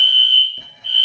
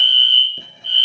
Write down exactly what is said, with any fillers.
(no speech)